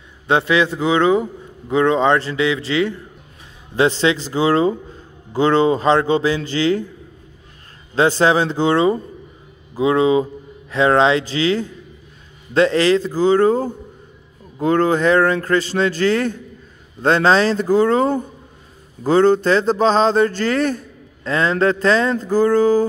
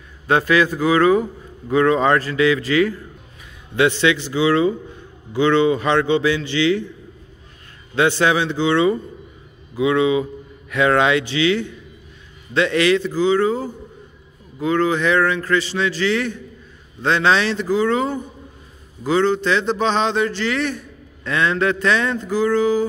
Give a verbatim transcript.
The fifth Guru, Guru Arjan Dev Ji. The sixth Guru, Guru Har Gobind Ji. The seventh Guru, Guru Harai Ji. The eighth Guru, Guru Haran Krishna Ji. The ninth Guru, Guru Ted Bahadur Ji. And the tenth Guru,